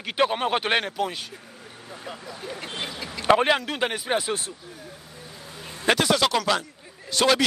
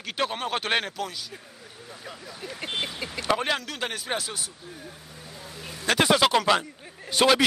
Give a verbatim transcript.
kitoko moko to lene éponge. Parole en ndunda n'esprit à soso. N'était ça ça comprendre. So